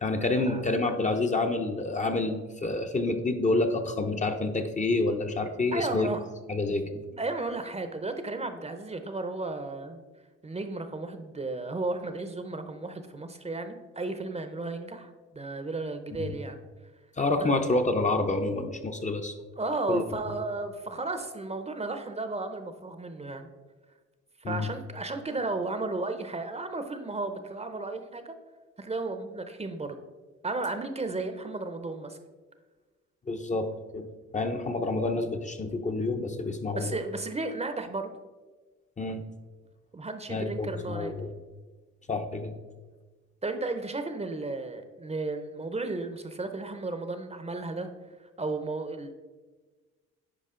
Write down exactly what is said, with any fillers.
يعني كريم كريم عبد العزيز عامل عامل ف- فيلم جديد بيقول لك اضخم، مش عارف انتاج فيه ايه ولا مش عارف ايه ايوه اسمه ايه، ما حاجه زي كده. ايوه، انا اقول لك حاجه دلوقتي. كريم عبد العزيز يعتبر هو النجم رقم واحد، هو واحمد عز هم رقم واحد في مصر. يعني اي فيلم يعملوه هينجح، ده بلا جدال يعني. اه، رقم واحد في الوطن العربي عموما، مش مصر بس، اه ف... كله. فخلاص الموضوع نجاحهم ده بقى امر مفروغ منه يعني. فعشان مم. عشان كده لو عملوا اي حاجه، لو عملوا فيلم هابط، لو عملوا اي حاجه هتلاقيهم ناجحين برضه. عملوا عاملين كده زي محمد رمضان مثلا. بالظبط كده. مع ان محمد رمضان الناس بتشتم فيه كل يوم بس بيسمعوه بس برضه. بس بي- ناجح برضه، مم. ومحدش يقدر ايوه ينكر ان هو ناجح. بيسمعوه، صح كده. طب انت انت شايف ان ال... ان موضوع المسلسلات اللي محمد رمضان عملها ده، او مو...